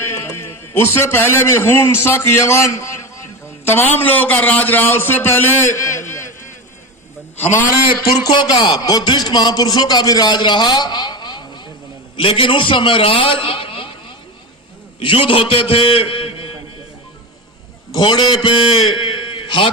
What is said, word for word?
उससे पहले भी हुन, शक, यमन तमाम लोगों का राज रहा। उससे पहले हमारे पुरखों का, बुद्धिस्ट महापुरुषों का भी राज रहा। लेकिन उस समय राज, युद्ध होते थे घोड़े पे,